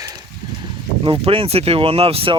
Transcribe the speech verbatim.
Ну, в принципі, вона вся